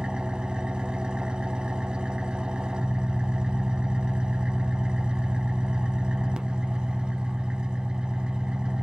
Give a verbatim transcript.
(no speech)